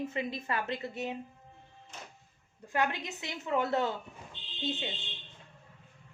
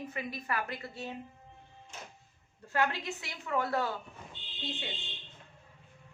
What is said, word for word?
Friendly fabric again. The fabric is same for all the pieces.